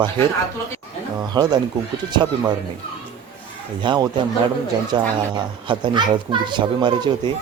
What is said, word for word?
बाहेर हळद आणि कुंकूची छापे मारणे. ह्या होत्या मॅडम ज्यांच्या हाताने हळद कुंकूची छापे मारायचे होते.